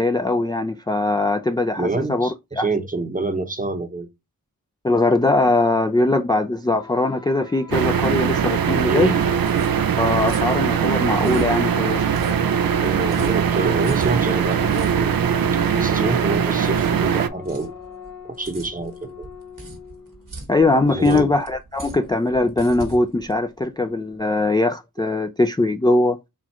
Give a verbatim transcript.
قليلة أوي يعني، فهتبقى دي حاسسها بجد؟ برضه دي أحسن. فين في البلد نفسها ولا فين؟ في الغردقة بيقول لك بعد الزعفرانة كده في كذا قرية لسه فاتحين جداد، فأسعارهم يعتبر معقولة يعني كويسة. أيوة بقولك أنا سمعت الغردقة برضه، بس سمعت إنها في الصيف بتبقى حر أوي، معرفش ليه مش عارف والله. أيوة يا عم، في هناك يعني بقى حاجات بقى ممكن تعملها، البنانا بوت، مش عارف تركب اليخت تشوي جوه،